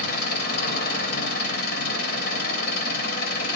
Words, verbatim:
(no speech)